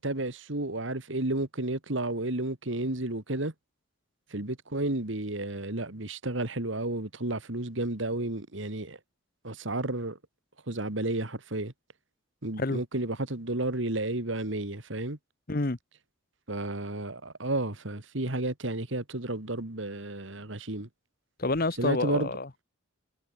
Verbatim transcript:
متابع السوق وعارف ايه اللي ممكن يطلع وايه اللي ممكن ينزل وكده. في البيتكوين بي لا بيشتغل حلو قوي، بيطلع فلوس جامدة قوي يعني، اسعار خزعبلية حرفيا. حلو. ممكن يبقى حاطط دولار يلاقيه بقى مية، فاهم؟ امم. فا اه ففي حاجات يعني كده بتضرب ضرب آه، غشيم. طب انا يا اسطى سمعت برضه.